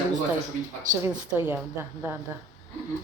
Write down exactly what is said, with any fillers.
Було, він стояв. Що він стояв, так, да, так, да, так. Да.